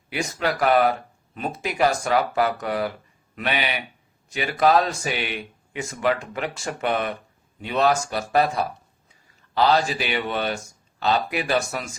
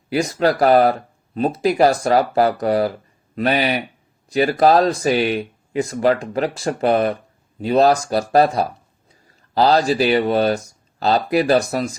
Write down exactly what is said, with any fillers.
इस प्रकार मुक्ति का श्राप पाकर मैं चिरकाल से इस बट वृक्ष पर निवास करता था। आज देववश आपके दर्शन